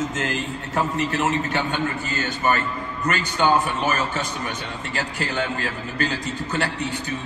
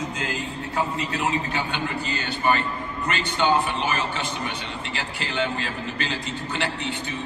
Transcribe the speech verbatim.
Today, a company can only become one hundred years by great staff and loyal customers, and I think at K L M we have an ability to connect these two